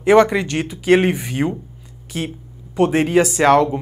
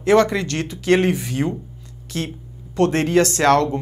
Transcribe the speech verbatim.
eu acredito que ele viu que poderia ser algo